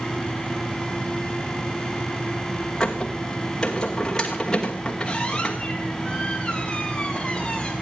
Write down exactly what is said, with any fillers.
(no speech)